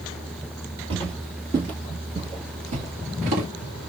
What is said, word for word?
(no speech)